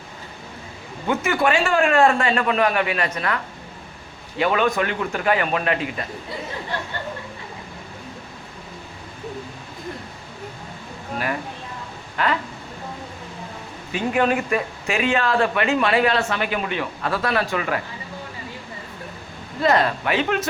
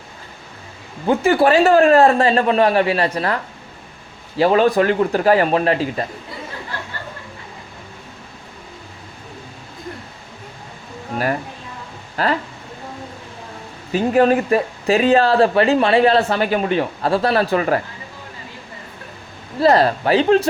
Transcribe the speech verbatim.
புத்தி குறைந்தவர்களாக இருந்தால் என்ன பண்ணுவாங்க அப்படின்னாச்சுன்னா, எவ்வளோ சொல்லி கொடுத்துருக்கா என் பொண்டாட்டிக்கிட்ட, என்ன ஆ திங்கவனுக்கு தெ தெரியாதபடி மனைவியால் சமைக்க முடியும். அதை தான் நான் சொல்கிறேன். இல்லை, பைபிள்